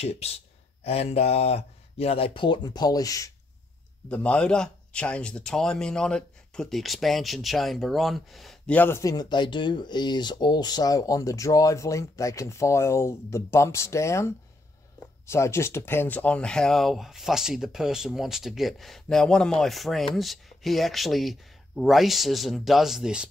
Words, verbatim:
chips. And, uh, you know, they port and polish the motor, change the timing on it, put the expansion chamber on. The other thing that they do is also on the drive link, they can file the bumps down. So it just depends on how fussy the person wants to get. Now, one of my friends, he actually races and does this